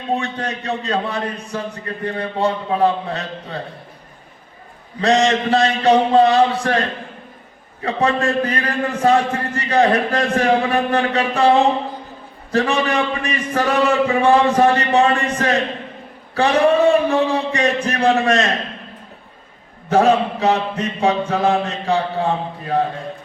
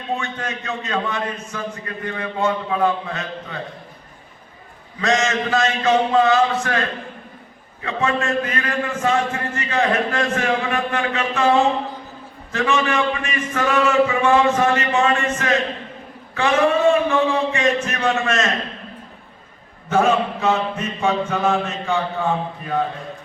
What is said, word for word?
पूछते हैं क्योंकि हमारी संस्कृति में बहुत बड़ा महत्व है। मैं इतना ही कहूंगा आपसे कि पंडित धीरेन्द्र शास्त्री जी का हृदय से अभिनंदन करता हूं, जिन्होंने अपनी सरल और प्रभावशाली वाणी से करोड़ों लोगों के जीवन में धर्म का दीपक जलाने का काम किया है।